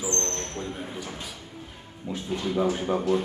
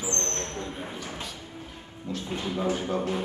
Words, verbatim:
po jménu do zápisu. Mužstvo Chluba užívá bod